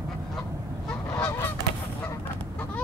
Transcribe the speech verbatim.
(no speech)